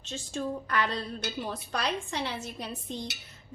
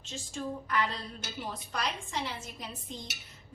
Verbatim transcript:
just to add a little bit more spice. And as you can see,